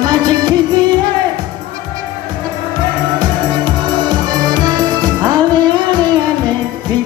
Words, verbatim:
Magic in the air. Ale, ale, ale.